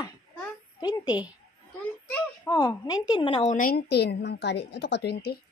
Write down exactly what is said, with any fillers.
twenty. twenty? Oh, nineteen man na. Oh, nineteen. Mangkari. Ito ka twenty?